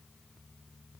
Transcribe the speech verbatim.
(no speech)